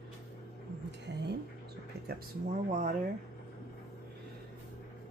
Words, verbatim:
Okay, so pick up some more water.